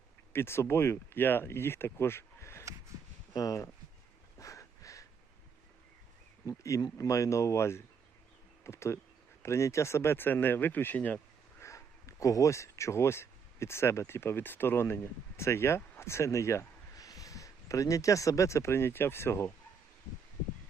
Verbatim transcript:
під собою, я їх також е, і маю на увазі. Тобто прийняття себе – це не виключення когось, чогось від себе, типу відсторонення. Це я, а це не я. Прийняття себе – це прийняття всього.